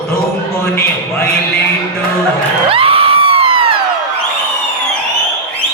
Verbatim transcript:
Romone violento.